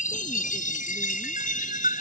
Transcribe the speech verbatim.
He isn't loony.